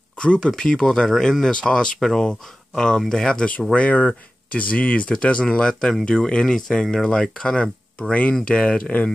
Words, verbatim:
group of people that are in this hospital, um, they have this rare disease that doesn't let them do anything. They're like kind of brain dead, and